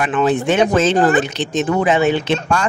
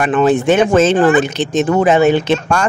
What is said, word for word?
No es del bueno, del que te dura, del que pasa.